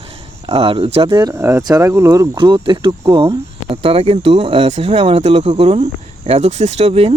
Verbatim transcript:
আর যাদের চারাগুলোর গ্রোথ একটু কম তারা কিন্তু সেসময় আমার হাতে লক্ষ্য করুন অ্যাজোক্সিস্ট্রোবিন